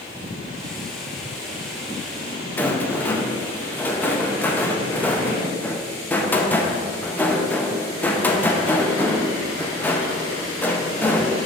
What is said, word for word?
(no speech)